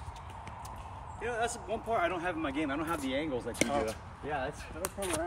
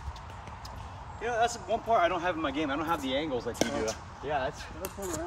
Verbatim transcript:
You know, that's one part I don't have in my game. I don't have the angles that you do. Yeah, that's, that's